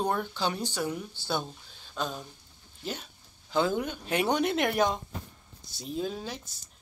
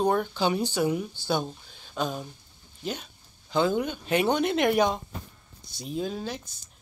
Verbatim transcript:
tour coming soon. So, um, yeah. Hang on in there, y'all. See you in the next